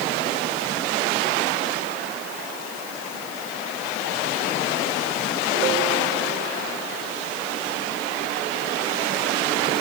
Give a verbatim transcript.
(no speech)